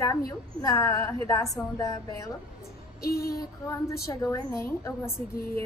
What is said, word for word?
tá mil na redação da Bela. E quando chegou o Enem, eu consegui